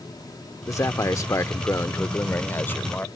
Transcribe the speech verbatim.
The sapphire spark had grown to a glimmering azure mark.